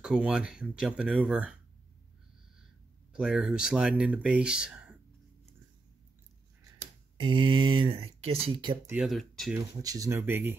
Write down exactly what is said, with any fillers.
Cool one. I'm jumping over player who's sliding into base. And I guess he kept the other two, which is no biggie.